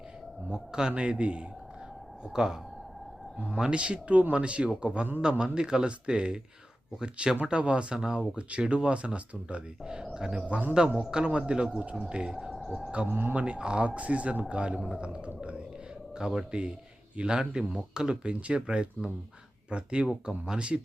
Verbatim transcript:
మొక్క అనేది ఒక మనిషి టు మనిషి ఒక వంద మంది కలిస్తే ఒక చెమట వాసన, ఒక చెడు వాసన వస్తుంటుంది. కానీ వంద మొక్కల మధ్యలో కూర్చుంటే ఒక కమ్మని ఆక్సిజన్ గాలి మనకు అందుతుంటుంది. కాబట్టి ఇలాంటి మొక్కలు పెంచే ప్రయత్నం ప్రతి ఒక్క మనిషి